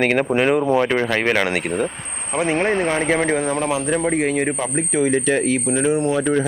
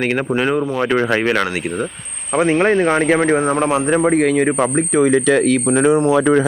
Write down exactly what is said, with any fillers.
നിൽക്കുന്ന പുനലൂർ മൂവാറ്റുപുഴ ഹൈവേയിലാണ് നിൽക്കുന്നത്. അപ്പോൾ നിങ്ങളെ ഇന്ന് കാണിക്കാൻ വേണ്ടി വന്നത് നമ്മുടെ മന്ദിരംപടി കഴിഞ്ഞൊരു പബ്ലിക് ടോയ്ലറ്റ് ഈ പുനലൂർ മൂവാറ്റുപുഴ